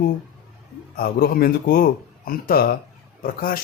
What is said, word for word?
ఆ గృహం ఎందుకు అంత ప్రకాశ